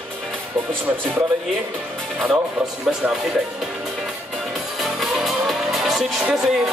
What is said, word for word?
Pokud jsme připraveni, ano, prosíme, známky teď. Tři, čtyři.